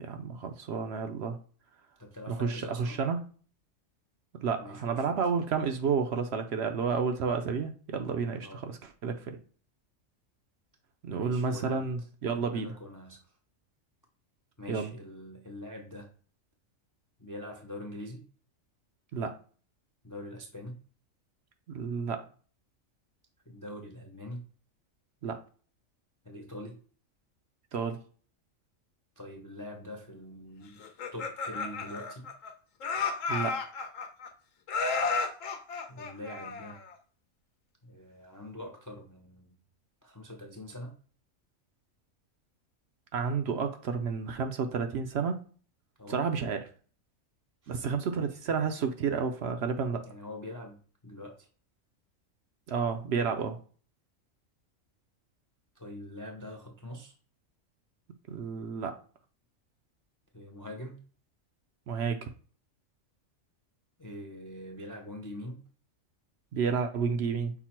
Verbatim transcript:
يا عم خلصانة يلا. انت بتلعب نخش فانتزي اصلا؟ اخش انا. لا ماشي انا خش بلعبها انت. اول كام اسبوع وخلاص على كده، اللي هو اول سبع اسابيع. يلا بينا قشطة، اه خلاص كده كفاية. نقول ماشي قول انت. مثلا يلا قول لك بينا. وانا هسأل. ماشي يلا. ال- اللاعب ده بيلعب في الدوري الانجليزي؟ لا. الدوري الاسباني؟ لا. في الدوري الالماني؟ لا. الايطالي؟ ايطالي. طيب اللاعب ده في التوب ثلاثة دلوقتي؟ لا. اللاعب ده آه، عنده اكتر من خمسة وثلاثين سنة؟ عنده اكتر من خمسة وتلاتين سنة. اه. بصراحة مش عارف، بس خمسة وتلاتين سنة حاسه كتير أوي، فغالبا لا. يعني هو بيلعب دلوقتي؟ اه بيلعب اه. طيب اللاعب ده خط نص؟ لا. آه، مهاجم؟ مهاجم. آه، بيلعب وينج يمين؟ بيلعب وينج يمين.